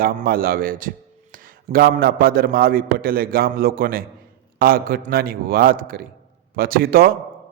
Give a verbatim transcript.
ગામમાં લાવે છે. ગામના પાદરમાં આવી પટેલે ગામ લોકોને આ ઘટનાની વાત કરી. પછી તો